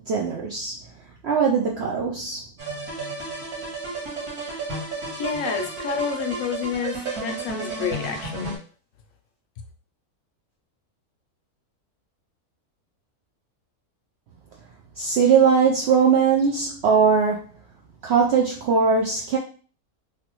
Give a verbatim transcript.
tenors are with the cuddles. Yes, cuddles and coziness, that sounds great actually. City lights romance or cottagecore sketch.